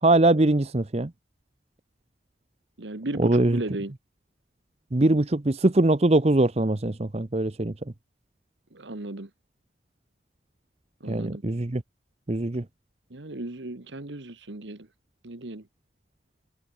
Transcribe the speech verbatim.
Hala birinci sınıf ya. Yani bir O da buçuk bile değil. üzücü. Bir buçuk bir sıfır nokta dokuz ortalaması en son kanka, öyle söyleyeyim sana. Anladım. Yani Anladım. üzücü. Üzücü. Yani üzü, kendi üzülsün diyelim. Ne diyelim?